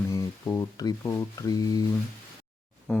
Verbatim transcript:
போற்றி போற்றி.